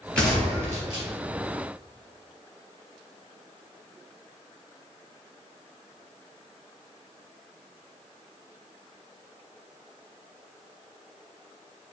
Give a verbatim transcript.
(no speech)